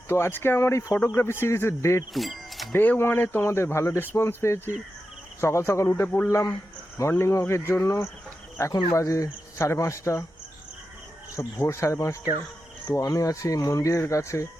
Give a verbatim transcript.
তো আজকে আমার এই ফটোগ্রাফি সিরিজের ডে টু ডে ওয়ানে তোমাদের ভালো রেসপন্স পেয়েছি। সকাল সকাল উঠে পড়লাম মর্নিং ওয়াকের জন্য। এখন বাজে সাড়ে পাঁচটা, সব ভোর সাড়ে পাঁচটা। তো আমি আছি মন্দিরের কাছে।